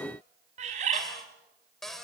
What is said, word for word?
(no speech)